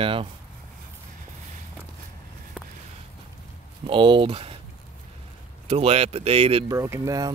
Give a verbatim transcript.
Now, old, dilapidated, broken down